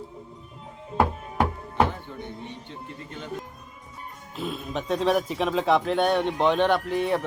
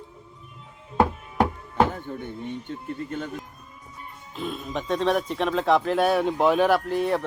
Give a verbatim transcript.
बघता तुम्ही आता चिकन आपलं कापलेलं आहे आणि बॉयलर आपली